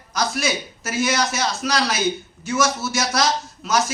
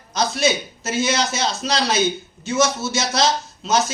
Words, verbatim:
असले तरी हे असे असणार नाही. दिवस उद्याचा मासिक